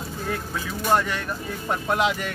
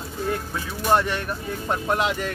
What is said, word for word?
एक ब्लू आ जाएगा, एक पर्पल आ जाएगा।